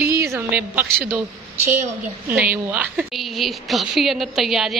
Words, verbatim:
Please हमें बख्श दो। छह हो गया नहीं हुआ। ये काफी है ना तैयारियां